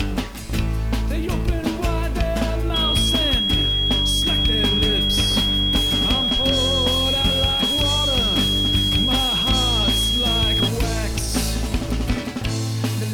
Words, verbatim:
They open wide their mouths and smack their lips. I'm poured out like water, my heart's like wax.